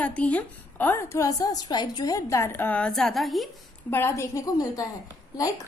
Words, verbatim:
आती हैं और थोड़ा सा स्ट्राइप जो है ज्यादा ही बड़ा देखने को मिलता है। लाइक